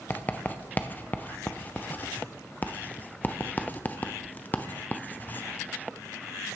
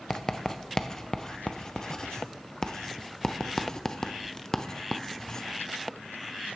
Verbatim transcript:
(no speech)